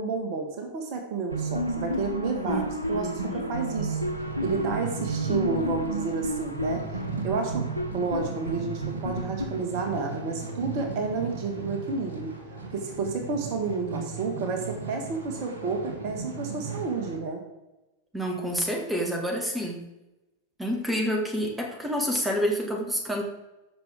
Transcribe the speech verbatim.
bombom, você não consegue comer um só, você vai querer comer vários, porque o nosso açúcar faz isso. Ele dá esse estímulo, vamos dizer assim, né? Eu acho, lógico, que a gente não pode radicalizar nada, mas tudo é na medida do equilíbrio. Porque se você consome muito açúcar, vai ser péssimo para o seu corpo e péssimo para a sua saúde, né? Não, com certeza. Agora sim, é incrível que... É porque o nosso cérebro ele fica buscando